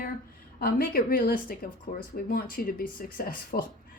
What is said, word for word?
there. Uh, make it realistic, of course. We want you to be successful.